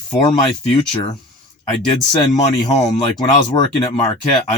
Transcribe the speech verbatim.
for my future. I did send money home. Like when I was working at Marquette, I